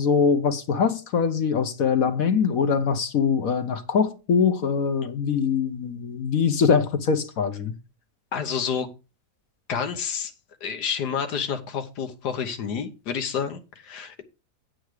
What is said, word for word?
so, was du hast quasi aus der Lameng oder machst du äh, nach Kochbuch? Äh, wie, wie ist so dein Prozess quasi? Also so ganz äh, schematisch nach Kochbuch koche ich nie, würde ich sagen.